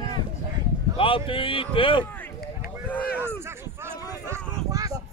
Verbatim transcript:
Foul three, two.